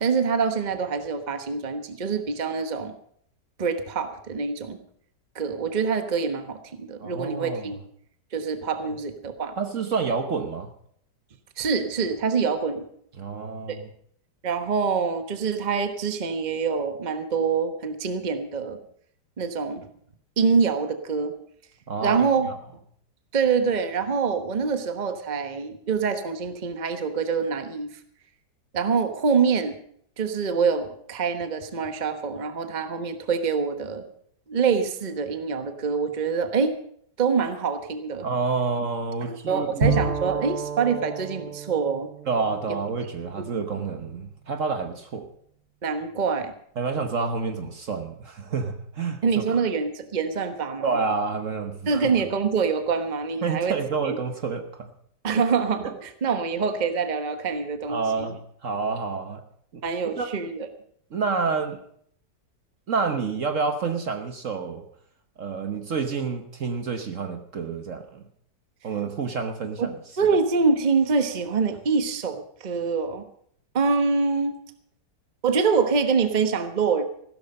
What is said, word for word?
但是他到现在都还是有发新专辑，就是比较那种 Britpop 的那种歌，我觉得他的歌也蛮好听的。如果你会听就是 pop music 的话，他是算摇滚吗？是是，他是摇滚。哦，对。然后就是他之前也有蛮多很经典的那种音摇的歌，哦、然后对对对，然后我那个时候才又再重新听他一首歌叫做 Naive， 然后后面就是我有开那个 Smart Shuffle， 然后他后面推给我的类似的音摇的歌，我觉得哎都蛮好听的哦，所以我才想说哎 Spotify 最近不错哦。对啊对啊，我也觉得它这个功能开发的还不错，难怪，还蛮想知道后面怎么算的。你说那个演演算法吗？对啊，还蛮想知道。这个跟你的工作有关吗？你还会？跟我的工作有关。那我们以后可以再聊聊看你的东西。啊好啊好啊，蛮有趣的。那那你要不要分享一首呃你最近听最喜欢的歌？这样我们互相分享。我最近听最喜欢的一首歌哦。嗯，我觉得我可以跟你分享 Lorde